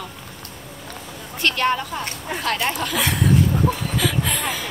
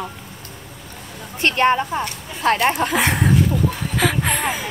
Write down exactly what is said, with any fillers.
ฉีดยาแล้วค่ะถ่ายได้ค่ะ